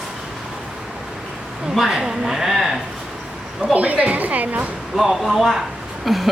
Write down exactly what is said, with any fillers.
แหมเขาบอกไม่เก่งหลอกเราอ่ะ